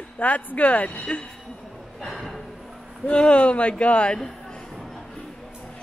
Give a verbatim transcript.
That's good. Oh my God.